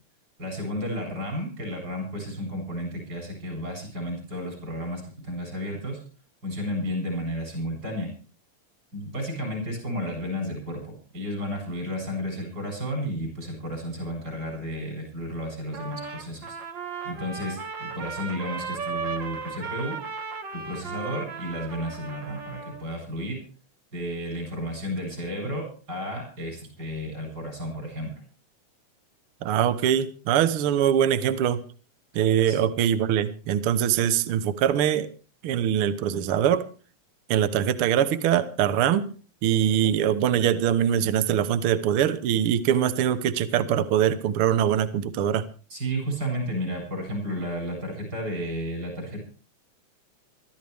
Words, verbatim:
La segunda es la RAM, que la RAM pues es un componente que hace que básicamente todos los programas que tú tengas abiertos funcionen bien de manera simultánea. Básicamente es como las venas del cuerpo. Ellos van a fluir la sangre hacia el corazón y pues el corazón se va a encargar de, de fluirlo hacia los demás procesos. Entonces el corazón digamos que es tu, tu C P U, tu procesador, y las venas es la RAM para que pueda fluir de la información del cerebro a este, al corazón, por ejemplo. Ah, ok. Ah, ese es un muy buen ejemplo. Eh, ok, vale. Entonces es enfocarme en el procesador, en la tarjeta gráfica, la RAM y, oh, bueno, ya también mencionaste la fuente de poder y, y qué más tengo que checar para poder comprar una buena computadora. Sí, justamente, mira, por ejemplo, la, la tarjeta de la tarjeta